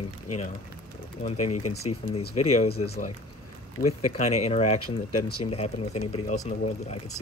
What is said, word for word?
you know, one thing you can see from these videos is, like, with the kind of interaction that doesn't seem to happen with anybody else in the world that I could see